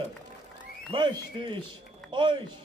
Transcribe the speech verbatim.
möchte ich euch